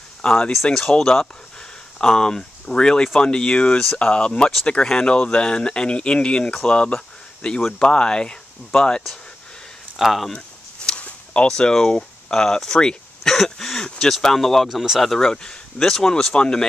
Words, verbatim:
Uh, these things hold up. Um, really fun to use. Uh, much thicker handle than any Indian club that you would buy, but um, also uh, free. Just found the logs on the side of the road. This one was fun to make.